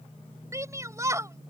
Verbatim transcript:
Leave me alone!